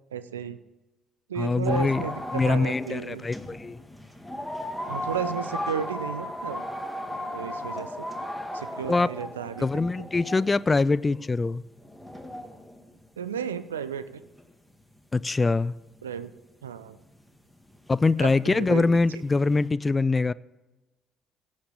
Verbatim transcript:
ऐसे ही। तो ये हाँ थोड़ा वही मेरा मेन डर है भाई, वही। हाँ, थोड़ा इसमें सिक्योरिटी नहीं है तो इस वजह से तो सिक्योर नहीं आप रहता आगे। गवर्नमेंट टीचर हो क्या प्राइवेट टीचर हो? नहीं, प्राइवेट है। अच्छा। प्राइवेट, हाँ। आपने ट्राई किया गवर्नमेंट गवर्नमेंट टीचर बनने का?